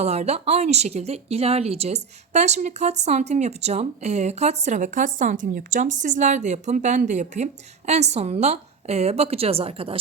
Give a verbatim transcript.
Aynı şekilde ilerleyeceğiz. Ben şimdi kaç santim yapacağım, e, kaç sıra ve kaç santim yapacağım. Sizler de yapın, ben de yapayım. En sonunda e, bakacağız arkadaşlar.